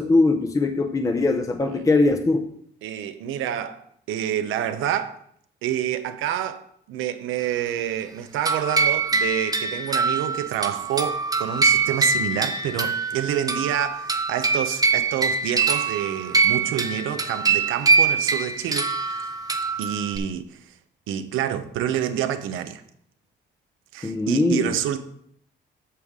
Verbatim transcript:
tú, inclusive, ¿qué opinarías de esa parte? ¿Qué harías tú? Eh, mira, eh, la verdad, eh, acá me, me, me estaba acordando de que tengo un amigo que trabajó con un sistema similar, pero él le vendía a estos, a estos viejos de mucho dinero de campo en el sur de Chile y, y claro, pero él le vendía maquinaria. Mm. Y, y resulta